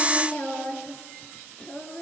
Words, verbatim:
(no speech)